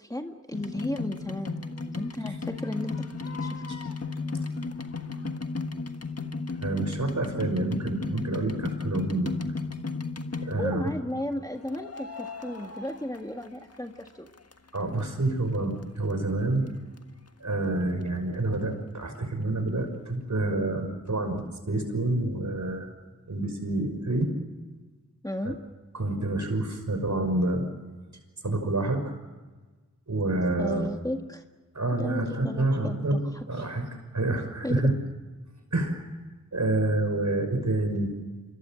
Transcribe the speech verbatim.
أفلام اللي هي من زمان، أنت فاكر إن أنت كنت شُفت آآ مش شرط أفلام، يعني ممكن ممكن أقول لِك كرتون عمومًا. أيوه آآ عادي، ما هي م زمان كانت كرتون، دلوقتي بقى بيقولوا عليها أفلام كرتون. آه بُصّي، هو هو زمان آآ يعني أنا بدأت أفتكر إن أنا بدأت ب طبعًا سبيستون وإم بي سي ثري. إمم. كنت باشوف طبعًا سابق ولاحق و سابق آه لا ولاحق لاحق. أيوه. آآ وإيه تاني؟